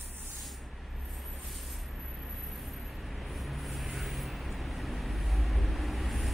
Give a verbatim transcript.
(no speech)